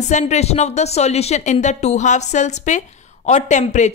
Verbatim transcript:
concentration of the solution in the two half sales पे और temperature